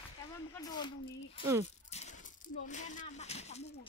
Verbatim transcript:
แต่ว่ามันก็โดนตรงนี้อืมโดนแค่หน้าบ้านสามหัว